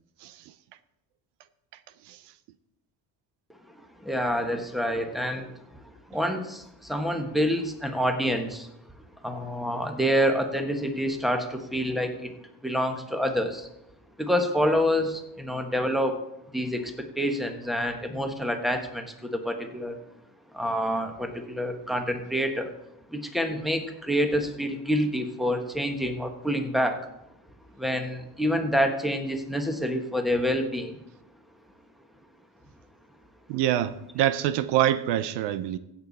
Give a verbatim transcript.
Yeah, that's right. And once someone builds an audience, uh, their authenticity starts to feel like it belongs to others, because followers, you know, develop these expectations and emotional attachments to the particular uh, particular content creator, which can make creators feel guilty for changing or pulling back when even that change is necessary for their well-being. Yeah, that's such a quiet pressure, I believe.